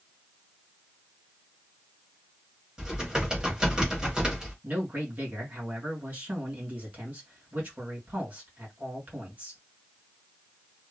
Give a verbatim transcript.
No great vigor, however, was shown in these attempts, which were repulsed at all points.